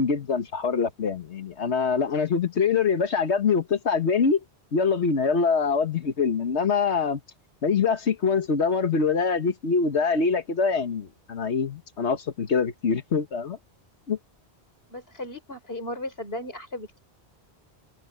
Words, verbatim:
جدا في حوار الافلام. يعني انا لا انا اشوف التريلر يا باشا عجبني والقصه عجباني، يلا بينا يلا اودي في الفيلم. انما ماليش بقى في سيكونس وده مارفل وده دي سي وده ليله كده، يعني انا ايه، انا ابسط من كده بكتير. فاهمه؟ بس خليك مع فريق مارفل، صدقني احلى بكتير.